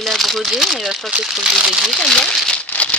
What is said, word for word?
Il a brodé, mais il va falloir que je trouve des aiguilles là-dedans.